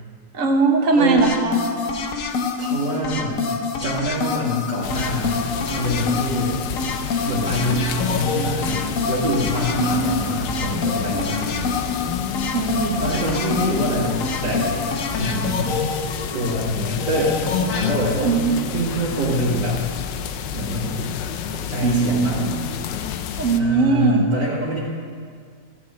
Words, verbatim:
อ๋อทำไมล่ะคะเพราะว่าจำได้ว่ามันก่อนหน้าเป็นที่เหมือนพายุเข้ามาโอ้แล้วดูฟ้ามาแรงตอนนี้มันไม่รู้ว่าอะไรแต่ตัวเต้ยแล้วแบบที่เพื่อนโกงหนึ่งแบบใจเสียมากตอนแรกมันก็ไม่ได้